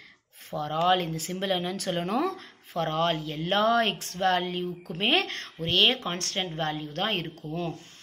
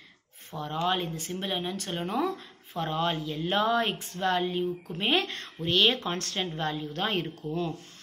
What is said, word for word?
For all இந்த simple என்னன்னு சொல்லணும், ஃபார் ஆல் எல்லா எக்ஸ் வேல்யூக்குமே ஒரே கான்ஸ்டன்ட் வேல்யூ தான் இருக்கும்.